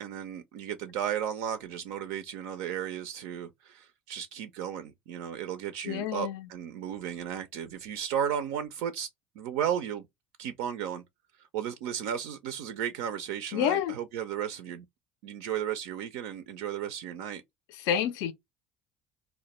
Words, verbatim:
and then you get the diet on lock, it just motivates you in other areas to just keep going, you know, it'll get you up Yeah. and moving and active. If you start on one foot s well, you'll keep on going. Well, this listen, this was this was a great conversation. I I Yeah. hope you have the rest of your you enjoy the rest of your weekend and enjoy the rest of your night. Same to